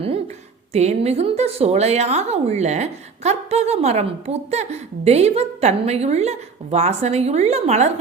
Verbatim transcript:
தேன் மிகுந்த சோலையாக உள்ள கற்பக மரம் பூத்த தெய்வத்தன்மையுள்ள வாசனையுள்ள மலர்கள்